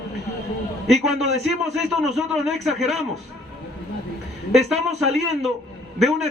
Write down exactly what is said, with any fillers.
Y cuando decimos esto nosotros no exageramos. Estamos saliendo de una